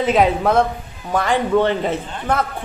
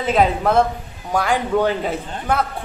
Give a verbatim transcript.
guys मतलब mind blowing guys, इतना